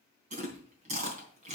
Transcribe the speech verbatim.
(no speech)